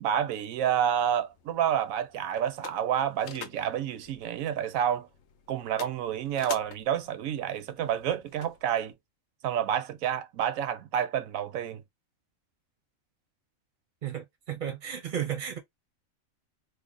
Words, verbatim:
Bả bị ờ, lúc đó là bả chạy, bả sợ quá, bả vừa chạy bả vừa suy nghĩ là tại sao cùng là con người với nhau mà bị đối xử như vậy, sao cái bả rớt cái hốc cây, xong là bả sẽ trở bả trở thành Titan đầu tiên.